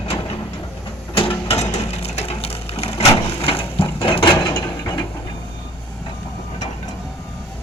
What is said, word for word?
(no speech)